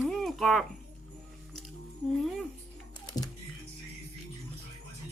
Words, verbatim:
อืมกรอบอืม